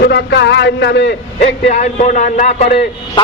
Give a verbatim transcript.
সুরক্ষা আইন নামে একটি আইন প্রণয়ন না করে